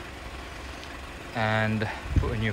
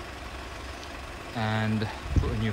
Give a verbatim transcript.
and put a new